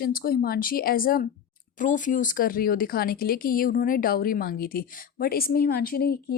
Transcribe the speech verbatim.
को Himanshi as a proof use कर रही हो दिखाने के लिए कि ये उन्होंने डाउरी मांगी थी, बट इसमें हिमांशी ने